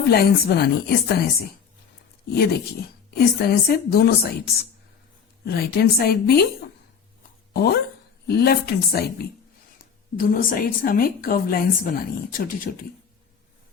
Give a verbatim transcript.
Lines बनानी इस तरह से, ये देखिए इस तरह से दोनों साइड्स, राइट हैंड साइड भी और लेफ्ट हैंड साइड भी, दोनों साइड्स हमें कर्व लाइंस बनानी है छोटी छोटी।